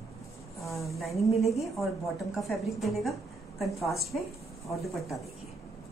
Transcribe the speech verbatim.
Lining मिलेगी और bottom का फैब्रिक मिलेगा कंट्रास्ट में और दुपट्टा देखिए।